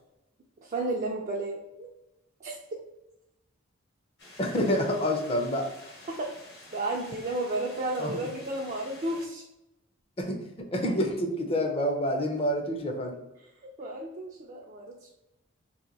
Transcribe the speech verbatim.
Fai le lampade. Aspetta. عندي لو بلا فعلا والله كده ما عرفتوش. جبت الكتاب بقى وبعدين ما قريتوش يا فندم. ما قريتوش لا ما قريتش.